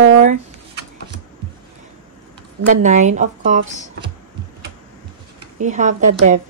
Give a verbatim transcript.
Or the Nine of Cups. We have the Devil.